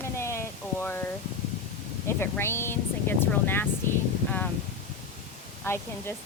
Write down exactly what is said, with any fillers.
minute, or if it rains and gets real nasty, um, I can just